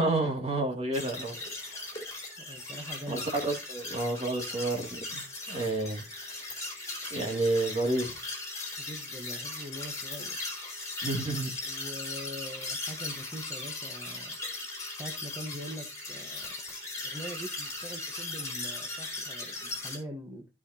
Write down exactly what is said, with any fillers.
No, Figuera no. مصعد اه صعد الصغار آه يعني ظريف جدا، بحبه ان هو صغير وحاجة بسيطة بس ساعة ما كان بيقول لك أغنية دي بتشتغل في كل الصح حاليا